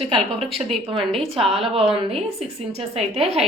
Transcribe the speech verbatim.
కల్పవృక్ష దీపం అండి, చాలా బాగుంది. సిక్స్ ఇంచెస్ అయితే హైట్